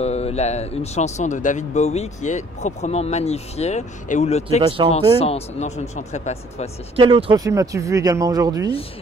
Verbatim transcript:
Euh, la, une chanson de David Bowie qui est proprement magnifiée et où le texte prend sens. Non, je ne chanterai pas cette fois-ci. Quel autre film as-tu vu également aujourd'hui ?